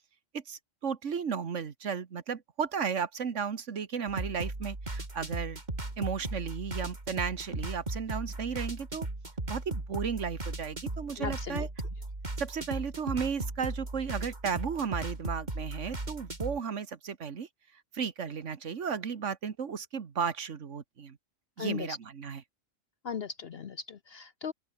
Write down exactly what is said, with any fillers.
It's totally normal चल मतलब होता है अप्स एंड डाउन्स तो देखिए ना हमारी लाइफ में अगर इमोशनली या फाइनेंशियली अप्स एंड डाउन्स नहीं रहेंगे तो बहुत ही बोरिंग लाइफ हो जाएगी। तो मुझे लगता है एब्सोल्युटली। सबसे पहले तो हमें इसका जो कोई अगर टैबू हमारे दिमाग में है तो वो हमें सबसे पहले फ्री कर लेना चाहिए और अगली बातें तो उसके बाद शुरू होती हैं। ये मेरा अंडरस्टूड। मानना है। Understood, understood. तो